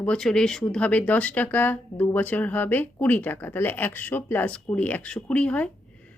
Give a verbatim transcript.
বছরে সুদ হবে দশ টাকা, দু বছর হবে কুড়ি টাকা, তাহলে একশো প্লাস কুড়ি একশো কুড়ি হয়।